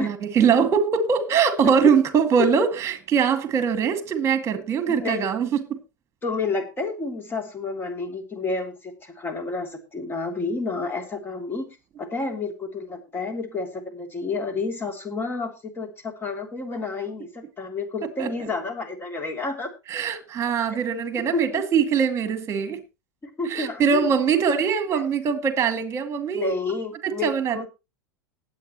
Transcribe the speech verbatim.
बना के खिलाओ और उनको बोलो कि आप करो रेस्ट, मैं करती हूँ घर का नहीं, काम। तुम्हें लगता है वो सासू माँ मानेगी कि मैं उनसे अच्छा खाना बना सकती हूँ? ना भई ना, ऐसा काम नहीं। पता है मेरे को तो लगता है मेरे को ऐसा करना चाहिए, अरे सासू माँ आपसे तो अच्छा खाना कोई बना ही नहीं सकता। मेरे को लगता है ये ज़्यादा फ़ायदा करेगा। हाँ, फिर उन्होंने कहा ना बेटा सीख ले मेरे से। फिर वो मम्मी थोड़ी है, मम्मी को पटा लेंगे, "अब मम्मी नहीं, बहुत अच्छा मेरे बना" को